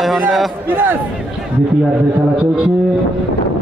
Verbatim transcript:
দ্বিতীয়ার্ধে খেলা চলছে।